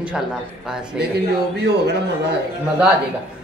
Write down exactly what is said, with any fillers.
इंशाल्लाह। लेकिन जो भी होगा ना मजा आएगा, मजा आ जाएगा।